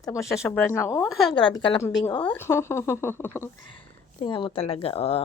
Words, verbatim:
Tama siya, sobrang lang. Oh, grabe ka lambing, oh. Tingnan mo talaga, oh.